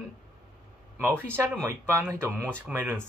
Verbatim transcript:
まあオフィシャルも一般の人も申し込めるんです